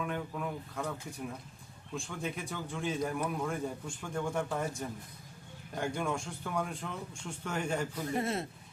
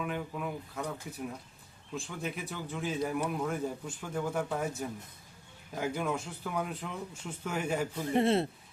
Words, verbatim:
মানে কোনো খারাপ কিছু না। পুষ্প দেখে চোখ জুড়িয়ে যায়, মন ভরে যায় পুষ্প দেবতার পায়ের জন্য। একজন অসুস্থ মানুষও সুস্থ হয়ে যায় ফুল দেখে।